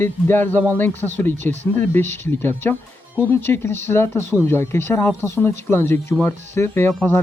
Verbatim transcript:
Diğer zamanda en kısa süre içerisinde de beş ikilik yapacağım. Kodun çekilişi zaten sonucu arkadaşlar hafta sonu açıklanacak, cumartesi veya pazar